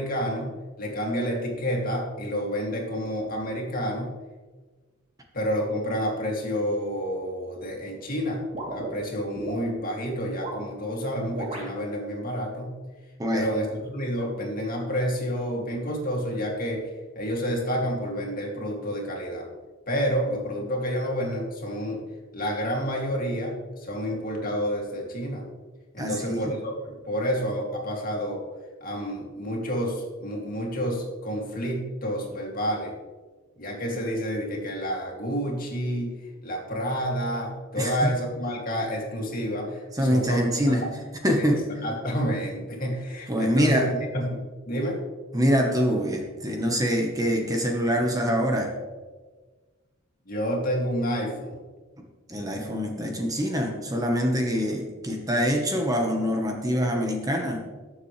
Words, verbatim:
americano, le cambia la etiqueta y lo vende como americano, pero lo compran a precio de, en China, a precio muy bajito, ya como todos sabemos que China vende bien barato, pero en Pues, Estados Unidos venden a precio bien costoso, ya que ellos se destacan por vender productos de calidad. Pero los productos que ellos no venden son, la gran mayoría son importados desde China. Entonces, por así. eso, por eso ha pasado am, muchos, mu- muchos conflictos verbales, ya que se dice de que, que la Gucci, la Prada, todas esas marcas exclusivas Son son hechas en China. fabricadas exactamente. Pues Entonces, mira, dime. mira tú, este, no sé qué, qué celular usas ahora. Yo tengo un iPhone. El iPhone está hecho en China, solamente que, que está hecho bajo normativas americanas.